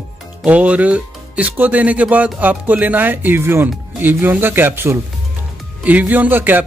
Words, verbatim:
और इसको देने के बाद आपको लेना है एवियन एवियन का कैप्सूल। एवियन का कैप्सूल